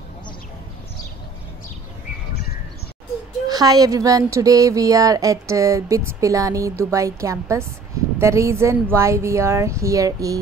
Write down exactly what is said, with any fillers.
Hi everyone, today we are at uh, BITS Pilani Dubai campus. The reason why we are here is